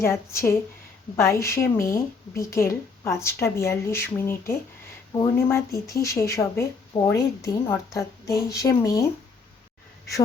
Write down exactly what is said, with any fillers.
যাচ্ছে বাইশে মে বিকেল পাঁচটা বিয়াল্লিশ মিনিটে। পূর্ণিমা তিথি শেষ হবে পরের দিন অর্থাৎ তেইশে মে